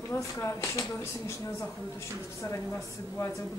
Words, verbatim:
Будь ласка, щодо сьогоднішнього заходу, то що безпосередньо у вас відбувається, ви